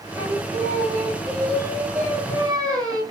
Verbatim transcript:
(no speech)